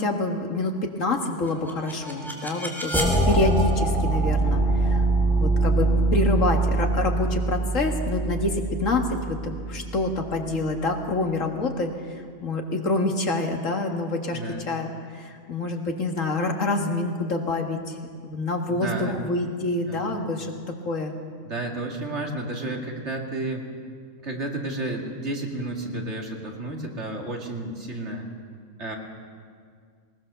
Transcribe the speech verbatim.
хотя бы минут пятнадцать было бы хорошо, да, вот периодически, наверное, вот как бы прерывать рабочий процесс, минут на десять-пятнадцать, вот что-то поделать, да, кроме работы и кроме чая, да, новой чашки чая, может быть, не знаю, разминку добавить, на воздух Да, выйти, да, вот что-то такое. да, это очень важно. Даже когда ты, когда ты даже десять минут себе даешь отдохнуть, это очень сильно э,